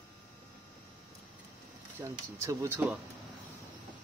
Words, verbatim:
这样子测不出啊？